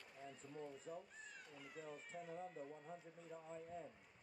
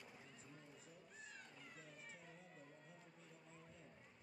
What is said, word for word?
And some more results in the girls ten and under one hundred metre I M.